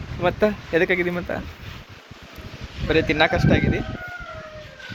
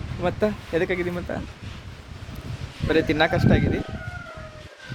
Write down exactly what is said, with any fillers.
ಮತ್ತು ಎದಕ್ಕಾಗಿದ್ದೀವಿ ಮತ್ತು ಬರೀ ತಿನ್ನೋಕಷ್ಟ ಆಗಿದೆ.